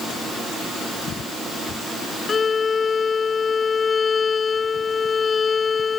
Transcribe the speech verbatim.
(no speech)